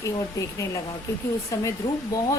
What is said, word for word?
की ओर देखने लगा, क्योंकि उस समय ध्रुव बहुत